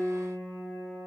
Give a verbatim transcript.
(no speech)